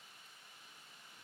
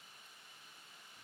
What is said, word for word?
(no speech)